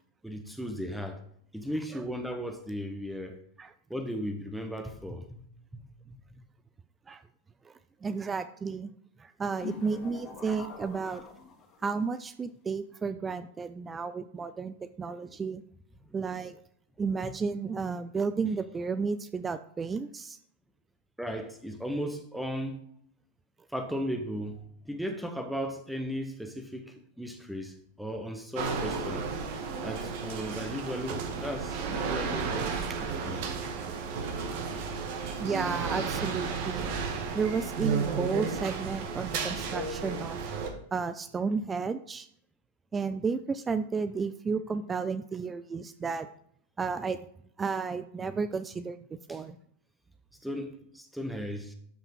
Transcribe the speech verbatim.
with the tools they had. It makes you wonder what they were, what they will be remembered for. Exactly. Uh, it made me think about how much we take for granted now with modern technology. Like, imagine uh, building the pyramids without cranes. Right? It's almost unfathomable. Did they talk about any specific mysteries or unsolved questions that, uh, that usually that's usually what hook me? Yeah, absolutely. There was a whole segment on the construction of uh, Stonehenge, and they presented a few compelling theories that uh, I I'd never considered before. Stone Stonehenge.